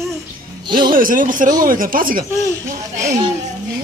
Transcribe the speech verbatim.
Iya, saya mau serang mereka, pasti kan?